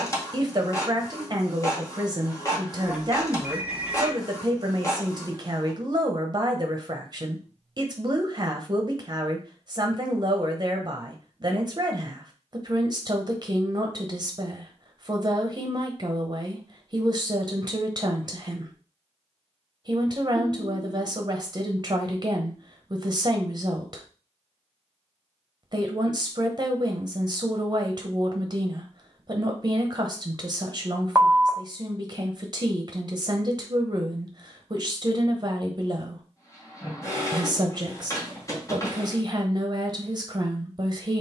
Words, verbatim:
If the refracting angle of the prism be turned downward, so that the paper may seem to be carried lower by the refraction, its blue half will be carried something lower thereby than its red half. The prince told the king not to despair, for though he might go away, he was certain to return to him. He went around to where the vessel rested and tried again, with the same result. They at once spread their wings and soared away toward Medina, but not being accustomed to such long flights, they soon became fatigued and descended to a ruin which stood in a valley below. His subjects, but because he had no heir to his crown, both he